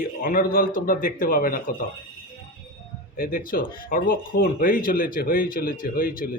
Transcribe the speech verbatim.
অনর্গল তোমরা দেখতে পাবে না কোথাও। এই দেখছো, সর্বক্ষণ হয়েই চলেছে হয়েই চলেছে হয়েই চলেছে।